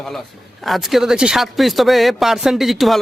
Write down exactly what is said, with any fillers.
ভালো আছে। আজকে তো দেখছি সাত পিস, তবে পার্সেন্টেজ একটু ভালো।